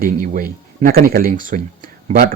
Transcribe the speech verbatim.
ding iway na kani kaling swing but